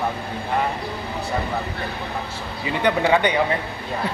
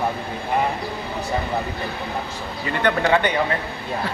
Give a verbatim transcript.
Melalui W A bisa melalui telepon langsung. Unitnya bener ada ya Om ya? Iya.